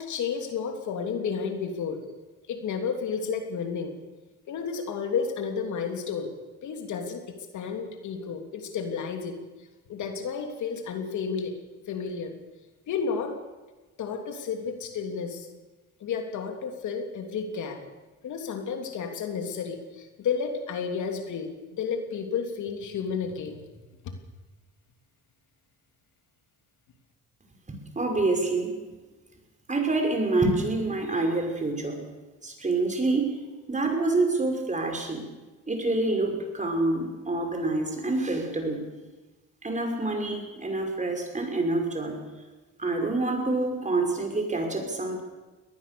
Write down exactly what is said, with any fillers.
chase not falling behind before. It never feels like winning. You know, there's always another milestone. Peace doesn't expand ego, it stabilizes it. That's why it feels unfamiliar. Familiar. We are not taught to sit with stillness. We are taught to fill every gap. You know, sometimes gaps are necessary. They let ideas breathe. They let people feel human again. Obviously, I tried imagining my ideal future. Strangely, that wasn't so flashy. It really looked calm, organized, and predictable. Enough money, enough rest, and enough joy. I don't want to constantly catch up some